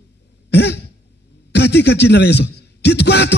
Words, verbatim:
Eh? Katika jina la Yesu. Kitu